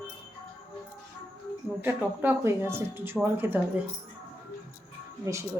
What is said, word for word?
মুখটা টকটক হয়ে গেছে, একটু জল খেতে হবে বেশি করে।